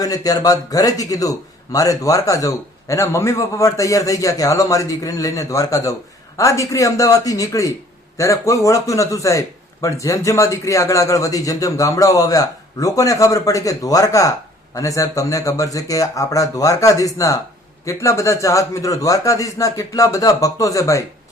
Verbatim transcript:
અને ત્યારબાદ ઘરેથી કીધું મારે દ્વારકા જવું. એના મમ્મી પપ્પા પણ તૈયાર થઈ ગયા કે હાલો મારી દીકરીને લઈને દ્વારકા જવું. આ દીકરી અમદાવાદથી નીકળી ત્યારે કોઈ ઓળખતું નતું સાહેબ, પણ જેમ જેમ આ દીકરી આગળ આગળ વધી, જેમ જેમ ગામડાઓ આવ્યા, લોકોને ખબર પડી કે દ્વારકા. અને સાહેબ તમને ખબર છે કે આપણા દ્વારકાધીશના કેટલા બધા ચાહક મિત્રો, દ્વારકાધીશના કેટલા બધા ભક્તો છે ભાઈ.